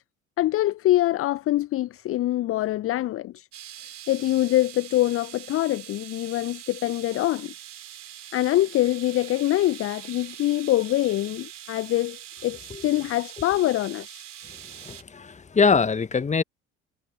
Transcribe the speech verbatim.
Adult fear often speaks in borrowed language. It uses the tone of authority we once depended on. And until we recognize that, we keep obeying as if it still has power on us. Yeah, recognize.